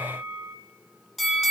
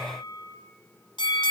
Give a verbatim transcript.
(no speech)